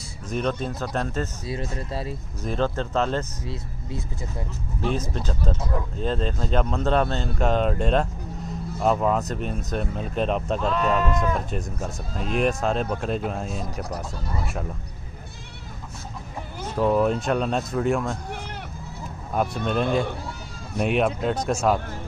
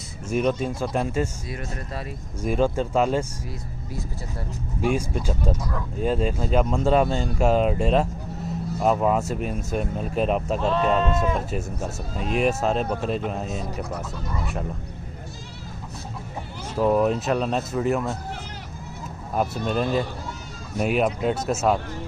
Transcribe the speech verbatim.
Zero तीन सौ तैंतीस जीरो तिरतालीस जीरो तिरतालीस बीस बीस पचहत्तर बीस पचहत्तर। ये देख लीजिए आप, मंदरा में इनका डेरा, आप वहाँ से भी इनसे मिलकर रब्ता करके आप इनसे परचेजिंग कर सकते हैं। ये सारे बकरे जो हैं ये इनके पास हैं माशाल्लाह। तो इंशाल्लाह नेक्स्ट वीडियो में आपसे मिलेंगे नई अपडेट्स के साथ।